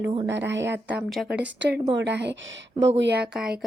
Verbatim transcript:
होणार आहे. आता आमच्याकडे स्टेट बोर्ड आहे, बघूया काय